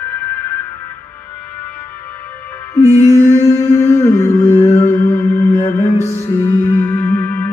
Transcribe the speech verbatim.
You will never see